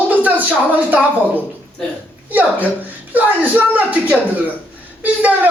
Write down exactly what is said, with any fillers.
Oldukça şahlanış daha fazla oldu. Evet. Yaptık. Aynısını anlattık kendilerine. Biz de